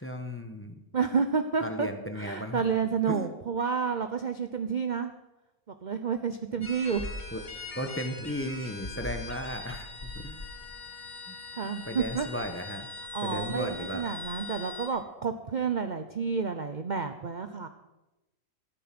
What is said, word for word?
เรื่องการเรียนเป็นไงบ้างครับตอนเรียนสนุกเพราะว่าเราก็ใช้ชีวิตเต็มที่นะบอกเลยว่าใช้ชีวิตเต็มที่อยู่ก็เต็มที่นี่แสดงว่าไปแดนซ์บ่อยนะฮะไปแดนซ์บ่อยไม่ขนาดนั้นแต่เราก็แบบคบเพื่อนหลายๆที่หลายๆแบบไว้ค่ะ